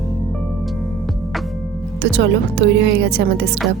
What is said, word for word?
তো চলো, তৈরি হয়ে গেছে আমাদের স্ক্রাব।